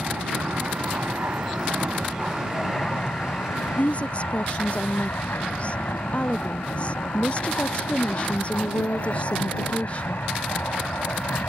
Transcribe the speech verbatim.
These expressions are metaphors, allegories, mystic explanations in the world of signification.